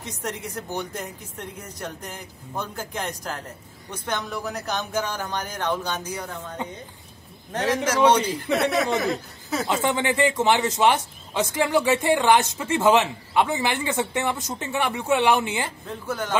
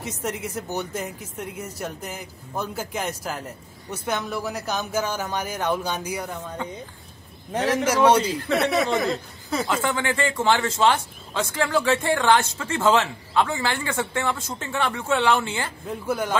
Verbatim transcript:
किस तरीके से बोलते हैं, किस तरीके से चलते हैं और उनका क्या स्टाइल है, उस पर हम लोगों ने काम करा। और हमारे राहुल गांधी और हमारे नरेंद्र मोदी नरेंद्र मोदी और सब बने थे कुमार विश्वास। और इसके लिए हम लोग गए थे राष्ट्रपति भवन। आप लोग इमेजिन कर सकते हैं, वहाँ पे शूटिंग करना बिल्कुल अलाउ नहीं है, बिल्कुल अलाउ